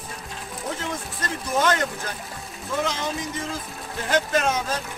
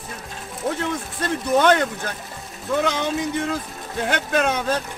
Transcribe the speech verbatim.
Hocamız kısa bir dua yapacak. Sonra amin diyoruz ve hep beraber